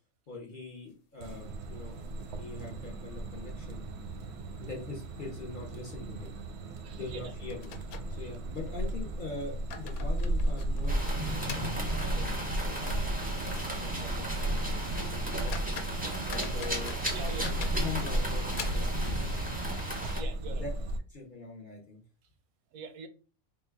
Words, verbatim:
or he uh, you know he have that kind of connection, then his kids will not listen to him, they will not Yeah. fear him. So yeah, but I think uh, the fathers are more Yeah, yeah. Yeah, go ahead. that's a phenomenon, I think. Yeah, yeah.